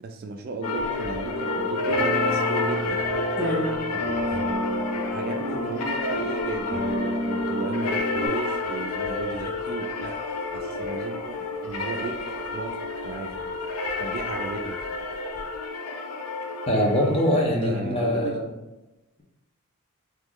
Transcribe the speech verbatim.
بس ما شاء الله احنا عندكم حدود كسرية جدا. مم. عجبني ان هم بقى ايه جايبين طالعين معاك كويس وجايبين ذكي لا بس الموضوع ان هو ايه موافق معاهم، فدي عجباني. آه برضه يعني انت احنا